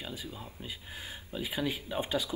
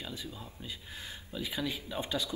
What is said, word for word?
alles überhaupt nicht, weil ich kann nicht auf das gucken.